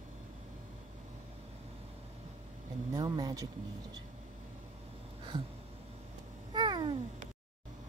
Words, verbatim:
And no magic needed. Hmm.